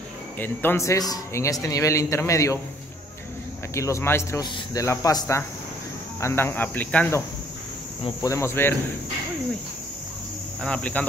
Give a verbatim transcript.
Entonces, en este nivel intermedio, aquí los maestros de la pasta andan aplicando, como podemos ver, andan aplicando